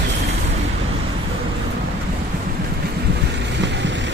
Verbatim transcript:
(no speech)